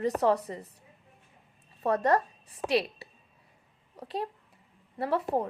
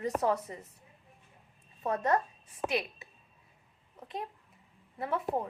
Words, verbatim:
resources for the state. Okay. Number four,